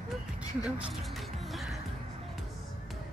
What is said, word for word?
違う。